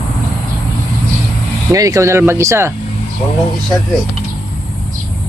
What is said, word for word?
Ngayon ikaw na lang mag-isa. Huwag nang isa, Dre.